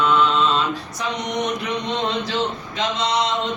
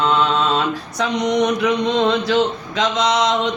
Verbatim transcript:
समूद्र मोह जो गवाह